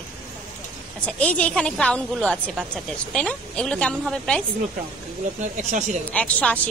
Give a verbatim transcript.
আচ্ছা, এই যে এখানে ক্রাউন গুলো আছে বাচ্চাদের, তাই না? এগুলো কেমন হবে প্রাইস? এগুলো ক্রাউন, এগুলো আপনার একশো আশি টাকা। একশো আশি